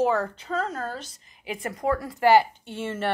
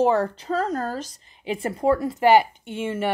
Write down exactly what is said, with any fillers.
For turners, it's important that you know